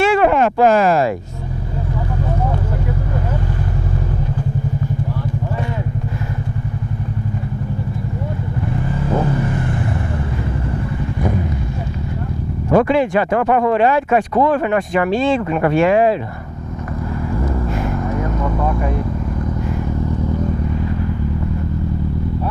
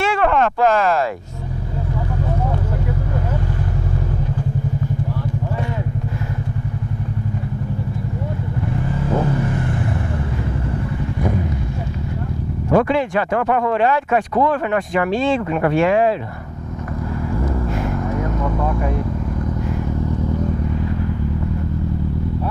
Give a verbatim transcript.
Amigo, rapaz! Ô, querido, já estão apavorados com as curvas, nossos amigos que nunca vieram. Aí, a motoca aí.